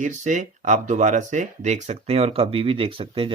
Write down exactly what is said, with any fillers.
फिर से आप दोबारा से देख सकते हैं और कभी भी देख सकते हैं।